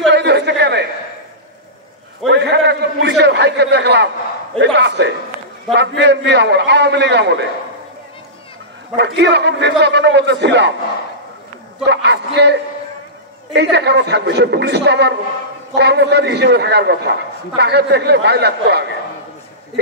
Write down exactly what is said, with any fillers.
হয়েছে কেন? ওইখানে একজন পুলিশের ভাইকে দেখলাম, এটা আছে তার বিএনপি আমল, আওয়ামী লীগ আমলে আমরা কি রকম নির্যাতনের মধ্যে ছিলাম। তো আজকে এইটা কেন থাকবে? সে পুলিশ তো আমার কর্মচারী হিসেবে থাকার কথা, তাকে দেখলে ভয় লাগতো আগে।